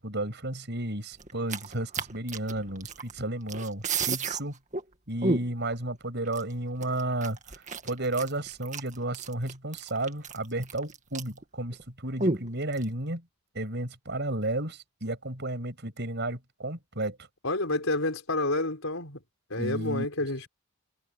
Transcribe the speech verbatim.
Bulldog francês, Pugs, Husky siberiano, Spitz alemão, Shih Tzu e mais uma poderosa, em uma poderosa ação de doação responsável aberta ao público, como estrutura de primeira linha, eventos paralelos e acompanhamento veterinário completo. Olha, vai ter eventos paralelos, então. Aí é bom, hein, que a gente